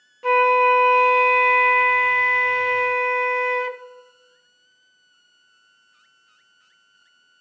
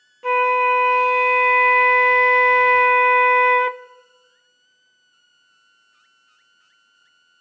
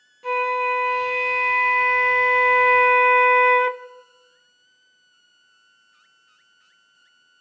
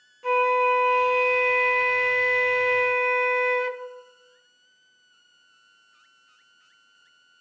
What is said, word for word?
(no speech)